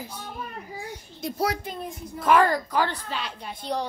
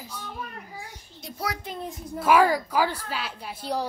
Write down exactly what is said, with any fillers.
The poor thing is he's not. Carter, Carter's fat, guys. He all.